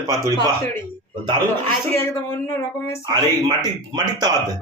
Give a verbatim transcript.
পাতুরি, বাহ দারুণ, আজকে একদম অন্য রকমের। আর এই মাটি মাটির তাওয়াতে